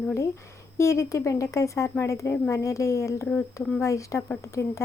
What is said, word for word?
ನೋಡಿ ಈ ರೀತಿ ಬೆಂಡೆಕಾಯಿ ಸಾರು ಮಾಡಿದರೆ ಮನೇಲಿ ಎಲ್ಲರೂ ತುಂಬ ಇಷ್ಟಪಟ್ಟು ತಿಂತಾರೆ.